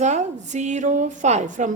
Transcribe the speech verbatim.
zero five from